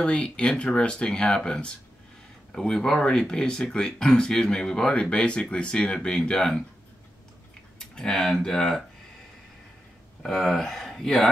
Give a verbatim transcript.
really interesting happens. We've already basically, excuse me, we've already basically seen it being done. And, uh, uh, yeah,